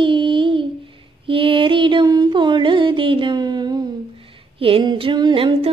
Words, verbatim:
ஏறிடும் பொழுதிலும் என்றும் நம்